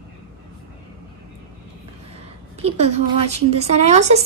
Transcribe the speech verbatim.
people who are watching this, and I also